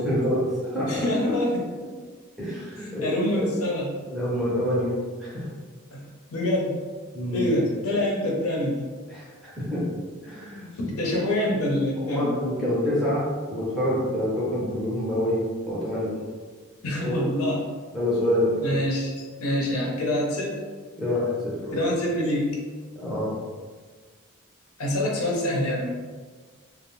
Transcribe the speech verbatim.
يعني هم من السما. لا هم تمانية. بجد؟ ايه مم. ده؟ طلع امتى التامن؟ اكتشفوه امتى التامن؟ هما كانوا تسعة واتفرض الكوكب كلهم بقوا ايه؟ بقوا تمانية. والله. يلا سؤالك. ماشي ماشي، يعني كده واحد صفر. كده واحد صفر. كده واحد صفر ليك. اه. هسألك سؤال سهل يعني.